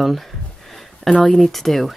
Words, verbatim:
and all you need to do